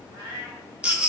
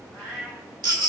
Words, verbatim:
(no speech)